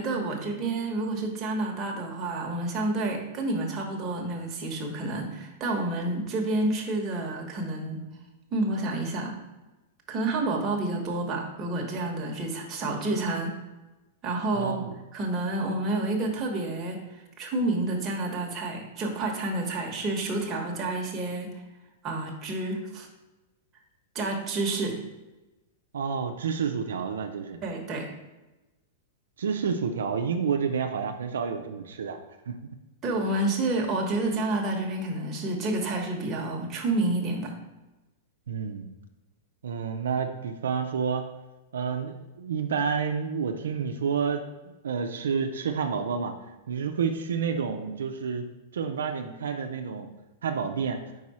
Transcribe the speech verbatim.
在我这边，如果是加拿大的话，我们相对跟你们差不多那个习俗可能，但我们这边吃的可能，嗯，我想一想，可能汉堡包比较多吧。如果这样的聚餐小聚餐，然后哦，可能我们有一个特别出名的加拿大菜，就快餐的菜是薯条加一些啊、芝加芝士，哦，芝士薯条那就是。对对。芝士薯条，英国这边好像很少有这么吃的。对，我们是，我觉得加拿大这边可能是这个菜是比较出名一点吧。嗯嗯，那比方说，嗯，一般我听你说，呃，吃吃汉堡包嘛，你是会去那种就是正儿八经开的那种汉堡店，